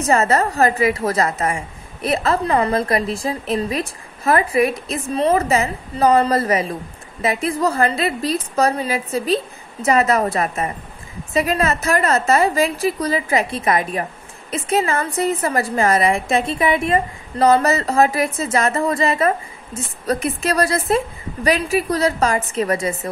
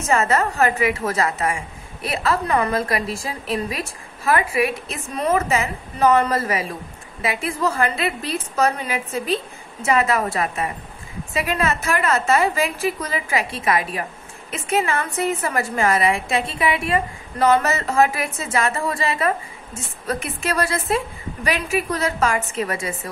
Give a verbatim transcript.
ज़्यादा heart rate हो जाता है। ए अब normal condition in which heart rate is more than normal value, that is वो हंड्रेड बीट्स पर मिनट से भी ज़्यादा हो जाता है। सेकेंड थर्ड आता है वेंट्रिकुलर ट्रैकीकार्डिया। इसके नाम से ही समझ में आ रहा है टैकीकार्डिया नॉर्मल हार्ट रेट से ज़्यादा हो जाएगा, जिस किसके वजह से, वेंट्रिकुलर पार्ट्स के वजह से।